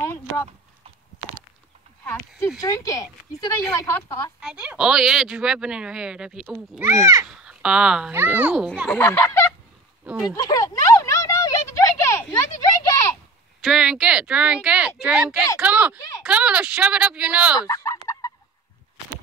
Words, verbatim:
Don't drop that. You have to drink it. You said that you like hot sauce. I do. Oh yeah, just wrap it in your hair. That'd be ooh, ooh. Ah, no. ooh, ooh. No, no, no, you have to drink it. You have to drink it. Drink it, drink, drink it, it, drink it. it. Come drink on, it. come on, let's shove it up your nose.